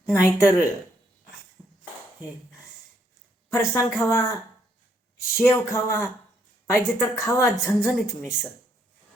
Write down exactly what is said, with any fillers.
नाहीतर हे फरसाण खावा, शेव खावा, पाहिजे तर खावा झणझणीत मिसळ.